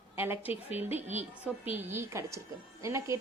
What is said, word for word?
Electric field E. So BE கிடைச்சிருக்கு. என்ன கேட்டு